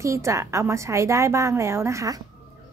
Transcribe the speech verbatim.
ที่จะเอามาใช้ได้บ้างแล้วนะคะ